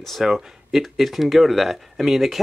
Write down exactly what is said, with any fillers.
So it, it can go to that. I mean, it can